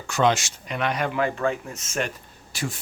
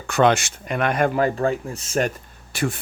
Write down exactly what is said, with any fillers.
crushed, and I have my brightness set to